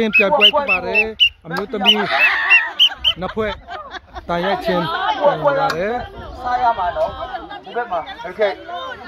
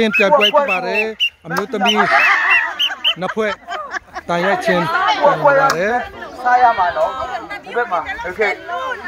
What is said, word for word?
เป็นจะไปที่บ้านเลยอเมริกามีนับเพื่อตายเช่นไปบ้านเลยใช่ไหมน้องบุกมาโอเค